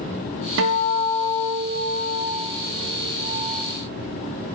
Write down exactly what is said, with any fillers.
(no speech)